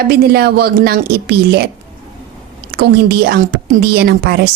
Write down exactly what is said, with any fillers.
Sabi nila, wag nang ipilit kung hindi ang hindi yan ang para